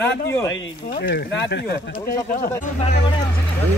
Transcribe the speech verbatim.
नातियो नातियो